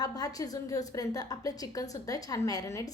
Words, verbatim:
हा भात शिजून घेऊसपर्यंत आपलं चिकन सुद्धा छान मॅरिनेट